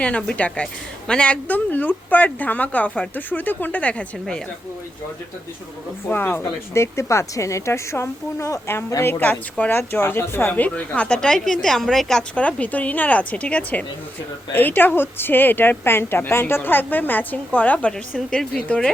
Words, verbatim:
নিরানব্বই টাকায়, মানে একদম লুটপাট ধামাকা অফার। তো শুরুতে কোনটা দেখাচ্ছেন ভাইয়া? ওয়াও, দেখতে পাচ্ছেন এটা সম্পূর্ণ এমব্রয়ডারি কাজ করা জর্জেট ফ্যাব্রিক, হাতাটাই কিন্তু এমব্রয়ডারি কাজ করা, ভিতর ইনার আছে, ঠিক আছে। এইটা হচ্ছে এটার প্যান্টটা, প্যান্টটা থাকবে ম্যাচিং করা বাটার সিল্কের ভিতরে।